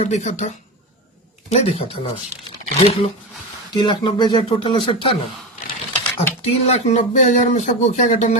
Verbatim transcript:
देखा था, नहीं देखा था ना, देख लो तीन लाख नब्बे हजार टोटल असेट था ना। अब तीन लाख नब्बे हजार में से आपको क्या घटाना